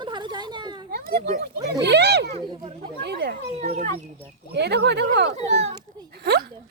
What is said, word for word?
ধারে যায় না এই দেখো দেখো